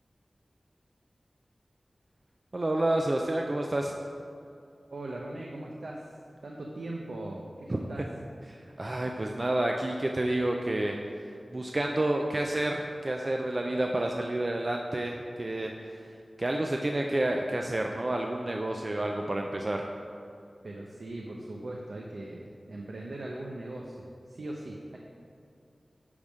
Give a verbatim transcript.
Hola, hola, Sebastián, ¿cómo estás? Hola René, ¿cómo estás? Tanto tiempo, ¿qué contás? Ay, pues nada, aquí qué te digo que buscando qué hacer, qué hacer de la vida para salir adelante, que, que algo se tiene que, que hacer, ¿no? Algún negocio o algo para empezar. Pero sí, por supuesto, hay que emprender algún negocio, sí o sí.